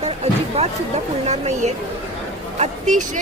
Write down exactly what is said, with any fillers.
तर अजिबात सुद्धा फुलणार नाहीये. अतिशय